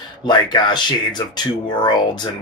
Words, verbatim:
like uh, Shades of Two Worlds and